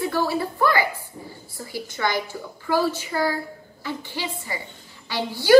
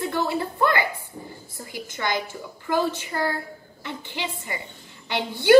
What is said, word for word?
to go in the forest. So he tried to approach her and kiss her. And you